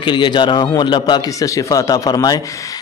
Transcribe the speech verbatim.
के लिए जा रहा हूँ। अल्लाह पाक इससे शिफा अता फरमाए।